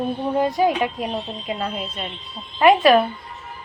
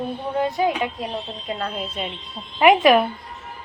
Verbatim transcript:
কুমকুম রয়ে যায়, এটা কে নতুন কেনা হয়ে যায় আর কি, তাই তো?